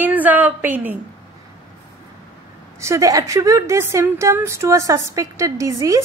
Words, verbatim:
means uh, paining. So they attribute these symptoms to a suspected disease